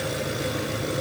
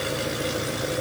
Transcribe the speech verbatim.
(no speech)